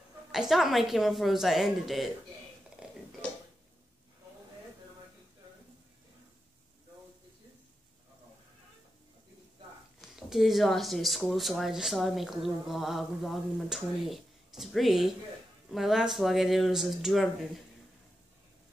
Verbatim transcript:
I thought my camera froze, I ended it. This is the last day of school, so I just thought I'd make a little vlog, vlog number twenty-three. My last vlog I did was with Jordan.